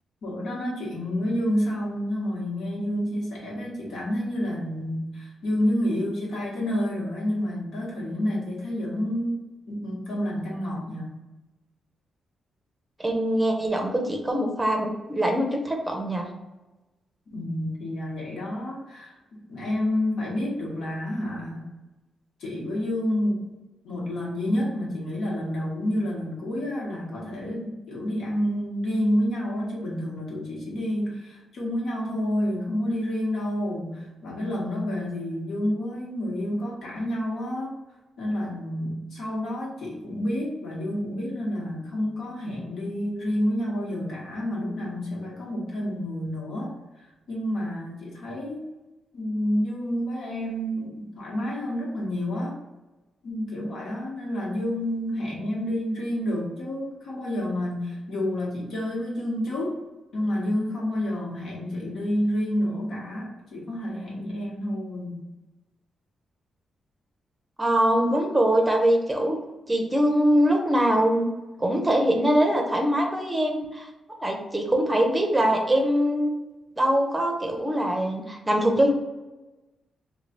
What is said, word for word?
Bữa đó nói chuyện với Dương xong xong rồi nghe Dương chia sẻ cái chị cảm thấy như là Dương với người yêu chia tay tới nơi rồi á, nhưng mà tới thời điểm này thì thấy vẫn cơm lành canh ngọt nha. Em nghe giọng của chị có một pha một lẫn một chút thất vọng nhỉ. Ừ, thì là vậy đó, em phải biết được là hả, chị với Dương một lần duy nhất mà chị nghĩ là lần đầu cũng như là lần cuối á, là có thể kiểu đi ăn riêng với nhau á, chứ bình thường là tụi chị chỉ đi chung với nhau thôi, không có đi riêng đâu. Và cái lần đó về thì Dương với người yêu có cãi nhau á, nên là sau đó chị cũng biết và Dương cũng biết, nên là không có hẹn đi riêng với nhau bao giờ cả, mà lúc nào cũng sẽ phải có một thêm một người nữa. Nhưng mà chị thấy ừm, Dương với em thoải mái hơn rất là nhiều á. Ừ, kiểu vậy á, nên là Dương hẹn em đi riêng được, chứ không bao giờ mà, dù là chị chơi với Dương trước nhưng mà Dương không bao giờ hẹn chị đi riêng nữa cả, chỉ có thể hẹn với em thôi. Ờ, đúng rồi, tại vì kiểu chị Dương lúc nào cũng thể hiện ra rất là thoải mái với em. Với lại chị cũng phải biết là em đâu có kiểu là làm thuộc cho